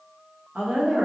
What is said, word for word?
Although there